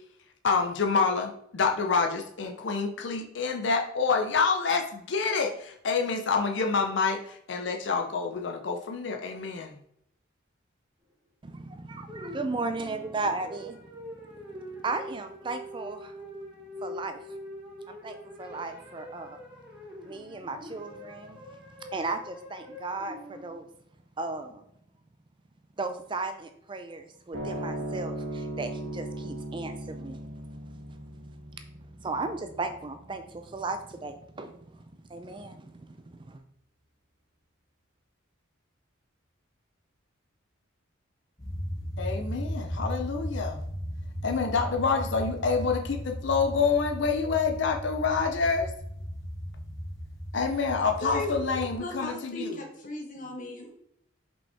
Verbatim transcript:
um, Jamala, Doctor Rogers, and Queen Clee in that order. Y'all, let's get it. Amen. So I'm going to give my mic and let y'all go. We're going to go from there. Amen. Good morning, everybody. I am thankful for life. I'm thankful for life for uh, me and my children. And I just thank God for those uh, those silent prayers within myself that He just keeps answering. So I'm just thankful. I'm thankful for life today. Amen. Amen. Hallelujah. Amen. Doctor Rogers, are you able to keep the flow going? Where you at, Doctor Rogers? Amen. Apostle Lane, we're coming to you. Kept freezing on me.